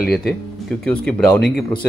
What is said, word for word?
लिए थे क्योंकि उसकी ब्राउनिंग की प्रोसेस